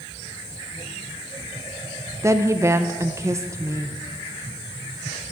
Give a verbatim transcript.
Then he bent and kissed me.